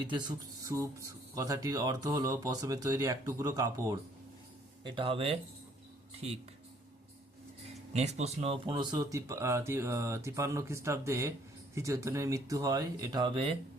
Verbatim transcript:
ইতে soup soup কথাটির অর্থ হলো পশমে তৈরি এক টুকরো কাপড়। এটা হবে ঠিক। নেক্সট প্রশ্ন, পনেরোশো তিপ্পান্ন খ্রিস্টাব্দে শ্রী চৈতন্যের মৃত্যু হয়। এটা হবে